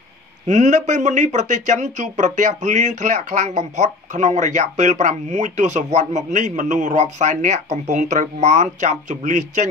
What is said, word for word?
nơi bên bên ní prote chắn chu prote phlieng thẹn khlang bầm phốtขนมระยะเปลประมุยตัวสวัสดิ์หมกนี่มนูรอบสายเนี้ยกำปงตรบานจับจุบลีเจ